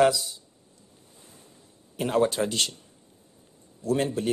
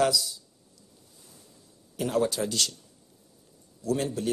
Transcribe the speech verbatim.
As in our tradition, women believe